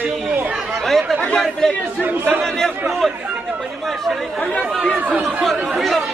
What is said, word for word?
А это тварь, блядь, она не охотится, ты понимаешь?